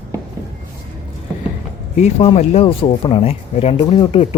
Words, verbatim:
ഈ ഫാം എല്ലാ ദിവസവും ഓപ്പൺ ആണേ, രണ്ട് മണി തൊട്ട് എട്ട്